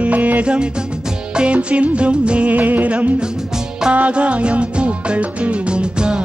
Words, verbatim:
மேகம் தேன் சிந்தும் நேரம் ஆகாயம் பூக்கள் தூவும்